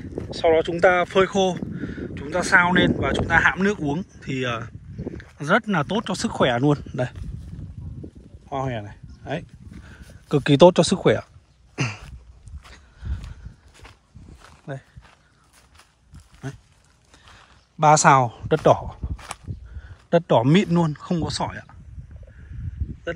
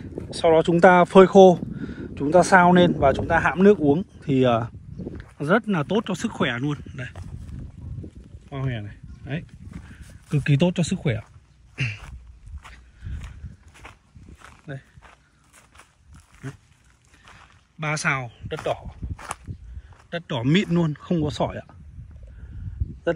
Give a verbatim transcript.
Sau đó chúng ta phơi khô, chúng ta sao lên và chúng ta hãm nước uống thì uh, rất là tốt cho sức khỏe luôn. Đây, hoa hòe này, đấy, cực kỳ tốt cho sức khỏe. Đây, đấy. Ba sao đất đỏ, đất đỏ mịn luôn, không có sỏi ạ.